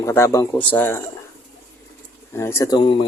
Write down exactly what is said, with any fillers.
katabang ko sa uh, isa tong